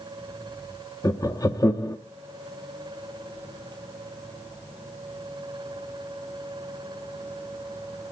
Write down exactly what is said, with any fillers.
(no speech)